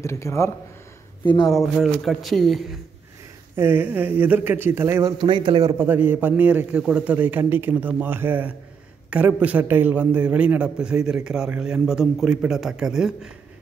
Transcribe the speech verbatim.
இருக்கிறார். பின்னர் அவர்கள் கட்சி எதிர்க்கட்சி தலைவர் துணைத் தலைவர் பதவியை பன்னீருக்கு கொடுத்ததை கண்டிக்கும் விதமாக கருப்பு சட்டையில் வந்து வெளிநடப்பு செய்திருக்கிறார்கள் என்பதும் குறிப்பிடத்தக்கது.